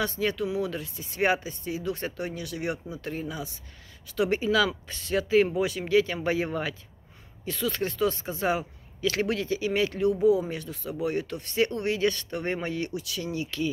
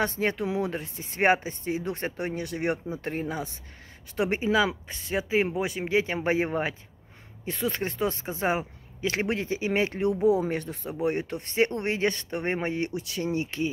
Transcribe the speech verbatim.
У нас нету мудрости, святости, и Дух Святой не живет внутри нас, чтобы и нам, святым Божьим детям, воевать. Иисус Христос сказал: если будете иметь любовь между собой, то все увидят, что вы мои ученики.